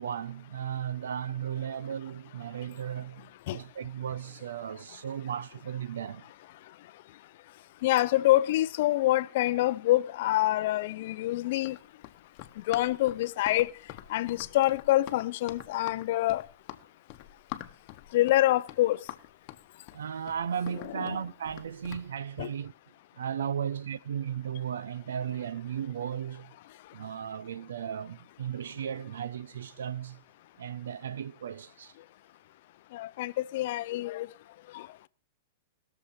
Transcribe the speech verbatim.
One, uh, the unreliable narrator aspect was uh, so masterfully done. Yeah, so totally. So, what kind of book are uh, you usually drawn to beside and historical functions and uh, thriller, of course? Uh, I'm a big fan of fantasy, actually. I love uh, stepping into uh, entirely a new world uh, with uh, intricate magic systems and epic quests. Yeah, fantasy. I